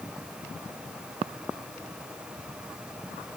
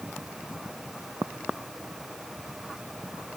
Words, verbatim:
(no speech)